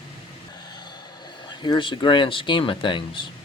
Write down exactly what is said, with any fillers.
Here's the grand scheme of things.